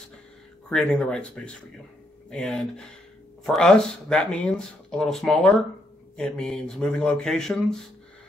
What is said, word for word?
creating the right space for you. And for us, that means a little smaller. It means moving locations.